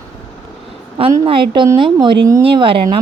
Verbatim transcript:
നന്നായിട്ടൊന്ന് മൊരിഞ്ഞ് വരണം.